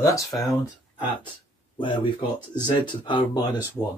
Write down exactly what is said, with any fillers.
That's found at where we've got z to the power of minus one.